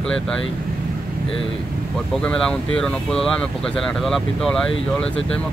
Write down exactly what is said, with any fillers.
ahí. Eh, por poco me dan un tiro, no puedo darme porque se le enredó la pistola ahí. Yo le solté